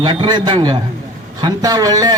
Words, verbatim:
ಲಟ್ರ್ ಇದ್ದಂಗ ಅಂತ ಒಳ್ಳೆ